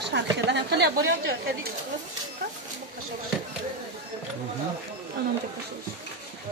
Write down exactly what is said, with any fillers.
هنخليها هنخليها بوريهم جوا خلي انا عندك